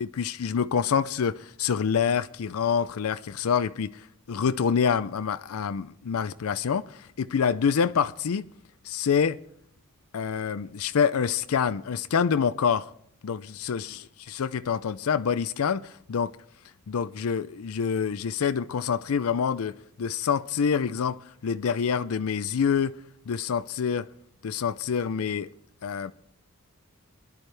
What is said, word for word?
et puis je, je me concentre sur, sur l'air qui rentre, l'air qui ressort, et puis retourner à, à, ma, à ma respiration. Et puis la deuxième partie, c'est euh, je fais un scan, un scan de mon corps. Donc, je, je, je suis sûr que tu as entendu ça, body scan. Donc, donc je, je, j'essaie de me concentrer vraiment, de, de sentir, exemple, le derrière de mes yeux, de sentir, de sentir mes, euh,